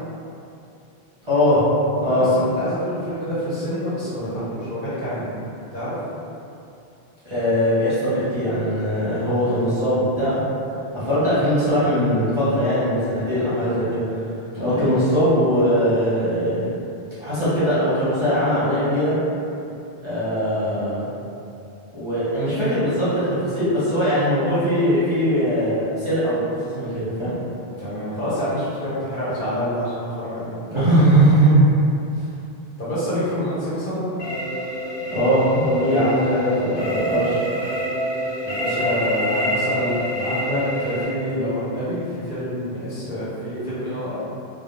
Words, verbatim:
اه اه السبتايتل المفروض كده في السينما، بس ما جربتوش، هو بيحكي عن ايه؟ تعرف؟ آه بيحصل بيحكي عن آه، هو كان نصاب وبتاع. اتفرجت على الفيلم الصراحة من من فترة، يعني من سنتين أو حاجة زي كده. هو كان نصاب وحصل كده، هو كان مثلا عمل عملية كبيرة. آه وأنا مش فاكر بالظبط التفاصيل، بس هو يعني الموضوع فيه فيه آه، سرقة وقصص من كده، فاهم؟ تمام خلاص يا عم، مش مشكلة، ما تحرقش على الأقل عشان اتفرج عليه. طب بس ليك في الرومانسي مثلا؟ اه هو ليه عندك حاجة ت- ترشح؟ يا باشا مثلا عندك في لو أجنبي، في فيلم اس في فيلم نوع